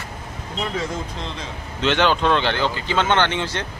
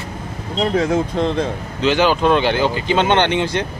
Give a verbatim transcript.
দুই হাজাৰ ওঠৰৰ গাড়ী। অ'কে, কিমান মান ৰানিং হৈছে?